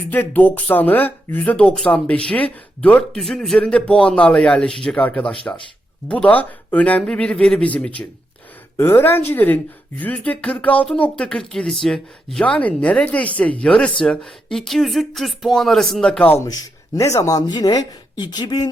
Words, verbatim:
yüzde doksanı, yüzde doksan beşi dört yüzün üzerinde puanlarla yerleşecek arkadaşlar. Bu da önemli bir veri bizim için. Öğrencilerin yüzde kırk altı nokta kırk yedisi yani neredeyse yarısı iki yüz üç yüz puan arasında kalmış. Ne zaman? Yine iki bin